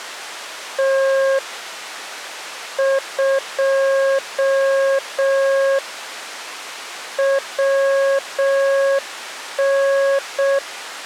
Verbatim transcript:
(no speech)